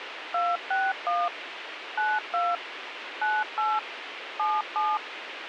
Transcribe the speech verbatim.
(no speech)